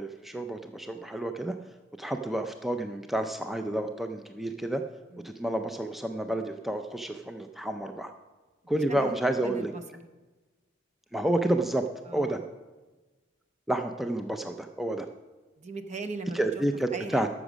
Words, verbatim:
في الشوربة وتبقى شوربة حلوة كده، وتتحط بقى في طاجن من بتاع الصعايدة دوّة، طاجن كبير كده، وتتملى بصل وسمنة بلدي وبتاع وتخش الفرن تتحمّر بقى. كُلي بقى حلو ومش ده عايز طاجن أقول لِك. البصل. ما هو كده بالضبط، هو آه. ده. لحمة بطاجن البصل ده، هو ده. دي متهيأ لي دي لمّا ك دي بتشوفها في كانت أي بتاعتي.